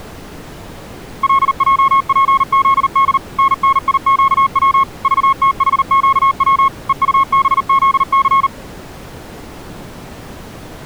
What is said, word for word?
(no speech)